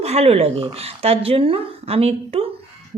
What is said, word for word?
ভালো লাগে, তার জন্য আমি একটু